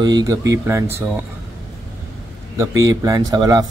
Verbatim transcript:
ಈಗ ಪೀ ಪ್ಲಾಂಟ್ಸು ಈಗ ಪೀ ಪ್ಲಾಂಟ್ಸ್ ಅವೆಲ್ಲ